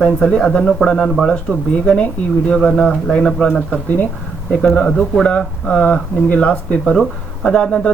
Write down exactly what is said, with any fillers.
ಸೈನ್ಸಲ್ಲಿ. ಅದನ್ನು ಕೂಡ ನಾನು ಭಾಳಷ್ಟು ಬೇಗನೆ ಈ ವಿಡಿಯೋಗಳನ್ನ ಲೈನಪ್ಗಳನ್ನು ತರ್ತೀನಿ, ಯಾಕಂದರೆ ಅದು ಕೂಡ ನಿಮಗೆ ಲಾಸ್ಟ್ ಪೇಪರು. ಅದಾದ ನಂತರ